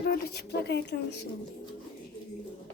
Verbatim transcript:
Böyle çıplak ayaklar nasıl oluyor?